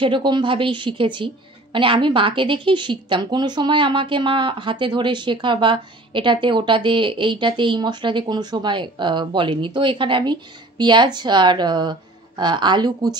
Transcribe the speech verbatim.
সেরকমভাবেই শিখেছি। মানে আমি মাকে দেখেই শিখতাম। কোনো সময় আমাকে মা হাতে ধরে শেখা বা এটাতে ওটা দে, এইটাতে এই মশলা দিয়ে কোনো সময় বলেনি। তো এখানে আমি পেঁয়াজ আর আলু কুচি